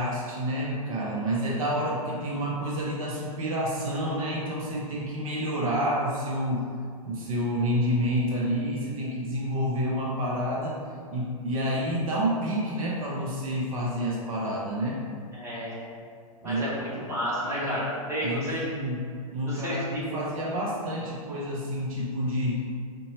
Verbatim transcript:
né, cara, mas é da hora porque tem uma coisa ali da superação, né? Então você tem que melhorar o seu o seu rendimento ali, você tem que desenvolver uma parada e, e aí dá um pique, né, para você fazer as paradas, né? Mas é Eu, muito massa, né, cara? Ei, eu, você, tipo, no você, caso ali fazia bastante coisa assim, tipo de